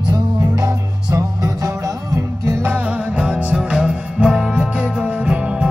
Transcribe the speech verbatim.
छोडा सौदो जोडा उनके ला